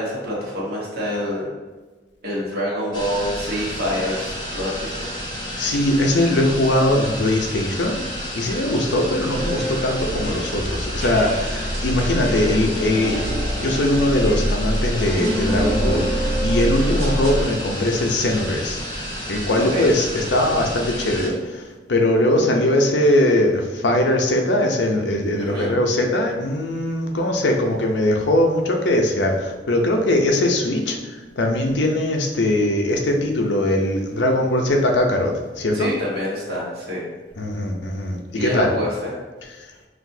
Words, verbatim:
esa plataforma está el, el Dragon Ball Z Fighters Protocol. Sí, ese lo he jugado en PlayStation y sí me gustó, pero no me gustó tanto como los otros. O sea, imagínate, el, el, yo soy uno de los amantes de, de Dragon Ball y el último juego que me compré es el Xenoverse, el cual pues estaba bastante chévere, pero luego salió ese Fighter Z, ese el, el de los guerreros Z, mmm, ¿cómo sé? Como que me dejó mucho que desear, pero creo que ese Switch también tiene este, este título, el Dragon Ball Z Kakarot, ¿cierto? Sí, también está, sí. Uh-huh, uh-huh. ¿Y, ¿Y qué tal?